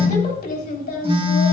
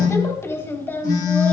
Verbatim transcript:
Podemos presentar